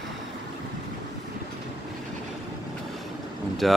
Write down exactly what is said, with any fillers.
Und